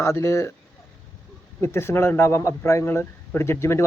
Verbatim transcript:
അതിൽ വ്യത്യസ്തങ്ങൾ ഉണ്ടാവാം, അഭിപ്രായങ്ങൾ, ഒരു ജഡ്ജ്മെൻറ്റ്